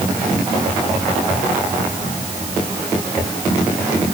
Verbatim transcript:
(no speech)